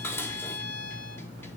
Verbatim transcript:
(no speech)